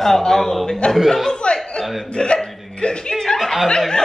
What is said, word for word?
Oh, all of it. I was like, I didn't finish reading it. I was like,